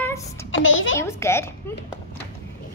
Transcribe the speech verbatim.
Amazing. It was good.